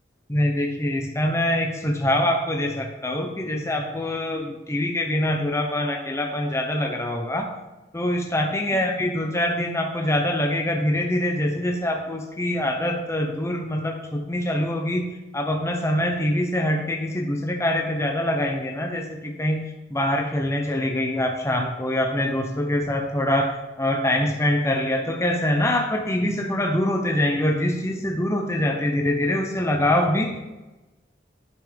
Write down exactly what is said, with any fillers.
नहीं देखिए, इसका मैं एक सुझाव आपको दे सकता हूँ कि जैसे आपको टीवी के बिना अधूरापन, अकेलापन ज़्यादा लग रहा होगा, तो स्टार्टिंग है अभी दो चार दिन आपको ज़्यादा लगेगा, धीरे-धीरे जैसे-जैसे आपको उसकी आदत दूर मतलब छूटनी चालू होगी, आप अपना समय टीवी से हट के किसी दूसरे कार्य पे ज़्यादा लगाएँगे ना, जैसे कि कहीं बाहर खेलने चली गई आप शाम को या अपने दोस्तों के साथ थोड़ा अ, टाइम स्पेंड कर लिया, तो कैसा है ना आप टीवी से थोड़ा दूर होते जाएँगे और जिस चीज़ से दूर होते जाते हैं धीरे-धीरे, उससे लगाव भी